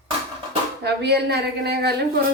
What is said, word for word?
അവിയലിന് അരക്കണേക്കാളും കുറച്ച്